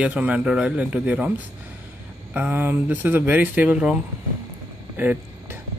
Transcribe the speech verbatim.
from Android Oil into the ROMs. Um, this is a very stable ROM. It